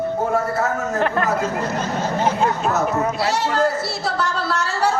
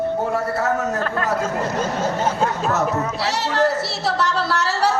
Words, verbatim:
बोलायचं काय म्हणणं तू माझं बोल बाबा मारेल बरं